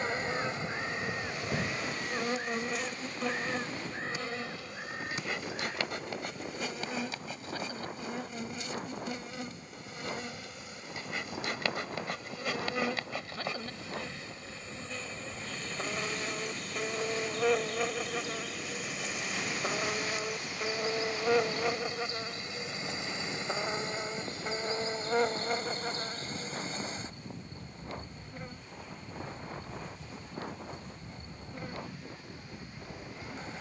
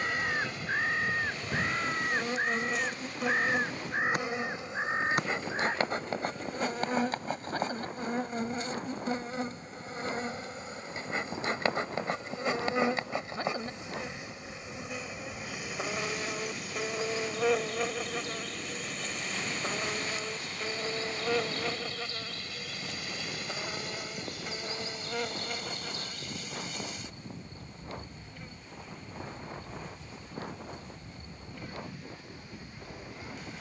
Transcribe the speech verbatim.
(no speech)